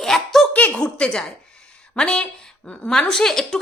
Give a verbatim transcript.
এত কে ঘুরতে যায়, মানে মানুষে একটু